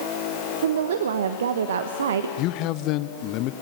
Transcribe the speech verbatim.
From the little I have gathered outside, you have then limited